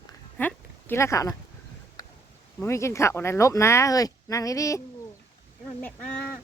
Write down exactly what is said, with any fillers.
ฮะกินละข้าวนะมึงไม่กินข้าวอะไรลบนะเฮ้ยนั่งนี่ดิแม่มา